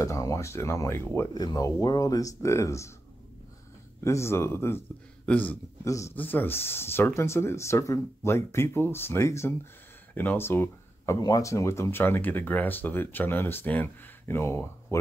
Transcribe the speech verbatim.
I watched it and I'm like, what in the world is this? This is a this this is this this has serpents in it, serpent like people, snakes, and you know. So I've been watching it with them, trying to get a grasp of it, trying to understand, you know, what